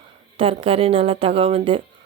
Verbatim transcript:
ತರಕಾರಿನೆಲ್ಲ ತಗೊಬಂದೆ.